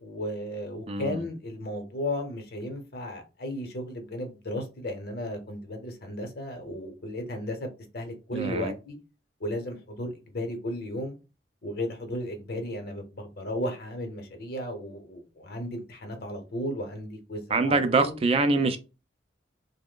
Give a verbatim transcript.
و إمم. وكان الموضوع مش هينفع أي شغل بجانب دراستي، لإن أنا كنت بادرس هندسة، وكلية هندسة بتستهلك كل إمم. وقتي، ولازم حضور إجباري كل يوم، وغير الحضور الإجباري أنا ب ب باروّح أعمل مشاريع، و وعندي امتحانات على طول، وعندي كويزات عندك على طول. ضغط يعني مش